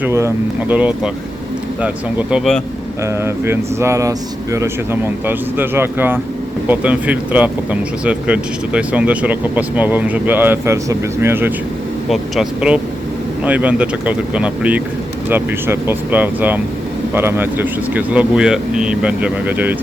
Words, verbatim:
Patrzyłem na dolotach, tak, są gotowe, e, więc zaraz biorę się za montaż zderzaka, potem filtra, potem muszę sobie wkręcić tutaj sondę szerokopasmową, żeby A F R sobie zmierzyć podczas prób. No i będę czekał tylko na plik, zapiszę, posprawdzam, parametry wszystkie zloguję i będziemy wiedzieli,